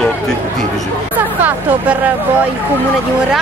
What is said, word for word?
prodotti tipici. Cosa ha fatto per voi il comune di Murano